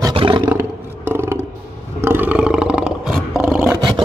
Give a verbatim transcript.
(no speech)